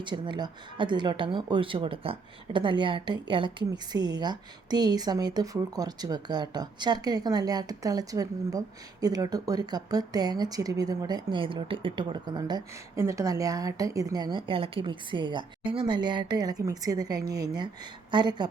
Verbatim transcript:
വെച്ചിരുന്നല്ലോ അത് ഇതിലോട്ടങ്ങ് ഒഴിച്ചു കൊടുക്കാം. എന്നിട്ട് നല്ലതായിട്ട് ഇളക്കി മിക്സ് ചെയ്യുക. തീ ഈ സമയത്ത് ഫുൾ കുറച്ച് വെക്കുക കേട്ടോ. ശർക്കരയൊക്കെ നല്ലതായിട്ട് തിളച്ച് വരുമ്പം ഇതിലോട്ട് ഒരു കപ്പ് തേങ്ങ ചിരുവിതും കൂടെ ഞാൻ ഇതിലോട്ട് ഇട്ട് കൊടുക്കുന്നുണ്ട്. എന്നിട്ട് നല്ലതായിട്ട് ഇതിനെ അങ്ങ് ഇളക്കി മിക്സ് ചെയ്യുക. തേങ്ങ നല്ലതായിട്ട് ഇളക്കി മിക്സ് ചെയ്ത് കഴിഞ്ഞ് കഴിഞ്ഞാൽ അര കപ്പ്